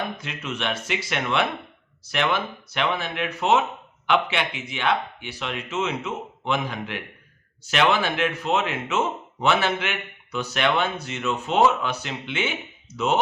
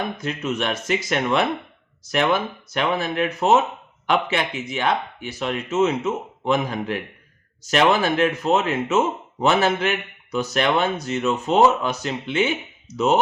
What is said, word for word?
Three to jar six and one seven, seven hundred four. अब क्या कीजिए आप, ये sorry two into one hundred, seven hundred four into one hundred, तो seven zero four और simply दो